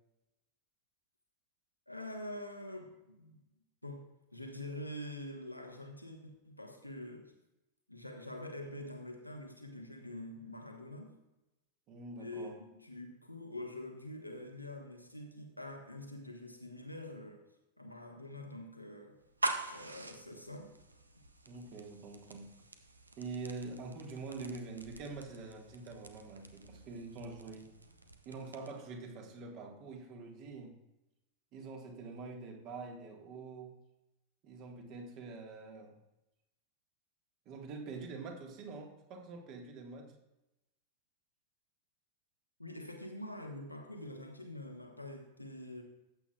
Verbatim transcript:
Euh, bon, je dirais l'Argentine parce que j'a- j'avais aimé dans le temps le style de jeu de Maradona. Hmm, Et d'accord. du coup, aujourd'hui, euh, il y a Messi qui a un style de jeu similaire euh, à Maradona. Donc, euh, euh, c'est ça. Ok, je comprends. Et euh, en Coupe du Monde deux mille vingt-deux, quel match de l'Argentine t'a vraiment marqué? Parce qu'ils ont joué. Ils n'ont ça n'a pas toujours été facile leur parcours, il faut le dire. Ils ont certainement eu des bas et des hauts. Ils ont peut-être euh, ils ont peut-être perdu des matchs aussi, non? Je crois qu'ils ont perdu des matchs. Oui, effectivement, le parcours de l'Argentine n'a pas été